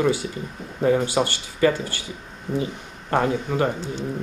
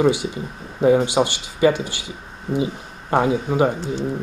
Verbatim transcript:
второй степени. Да, я написал в пятой, в четвертой. А, нет, ну да,